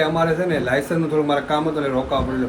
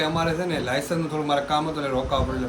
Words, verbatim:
અમારે છે ને લાયસન્સનું થોડું મારે કામ હતું એટલે રોકાવા પડ્યું.